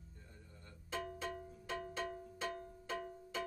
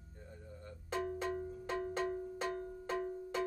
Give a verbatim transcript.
(no speech)